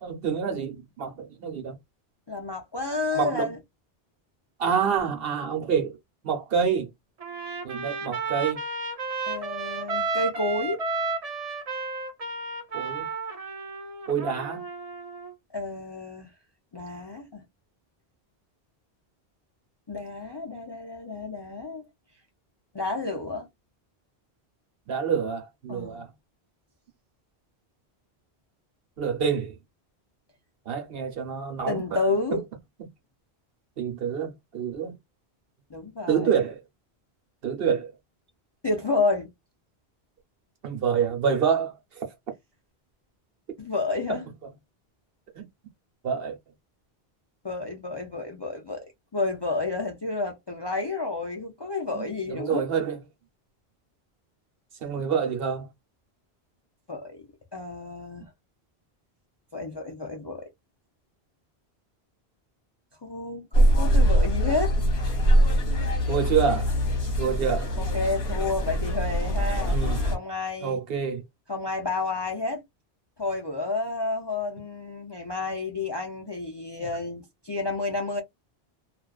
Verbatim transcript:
Ờ, từ nghĩa là gì? Mọc là nghĩa là gì đâu? Là mọc á. Mọc là... Được. À, à, ok. Mọc cây. Nhìn đây, mọc cây. Ừ, cây cối. Cối. Cối đá. Ờ, đá. Đá, đá, đá, đá, đá, đá. Đá lửa. Đá lửa, lửa. Ừ. Lửa tình. Đấy, nghe cho nó nóng. Tình tứ. Tình tứ, tứ. Đúng rồi. Tứ tuyệt. Tứ tuyệt. Tuyệt vời. Vời à, vời vợ. Vợi hả? Vợi. Vợi, vợi, vợi, vợi, vợi. Vời vợi là hình như là từ lấy rồi, không có cái vợi gì. Đúng nữa. Rồi, hơi xem có cái vợ gì không? Vợi, uh... vợi, vợi, vợi, vợi. Không, không có cái vợi gì hết. Thua chưa? Thua chưa? Ok, thua. Vậy thì Huệ ha. Ừ. Không ai Ok. Không ai bao ai hết. Thôi bữa hôm ngày mai đi ăn thì uh, chia năm mươi năm mươi.